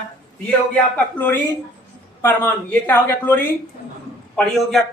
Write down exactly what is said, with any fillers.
ये हो गया आपका क्लोरीन परमाणु, ये क्या हो गया क्लोरीन, और ये हो गया